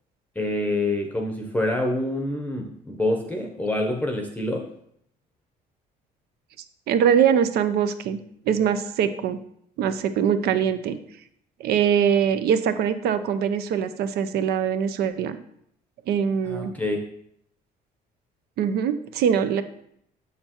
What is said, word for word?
eh, como si fuera un bosque o algo por el estilo. En realidad no es tan bosque, es más seco, más seco y muy caliente. Eh, y está conectado con Venezuela, está hacia ese lado de Venezuela. Ah, ok. Em, ujú, sí, no,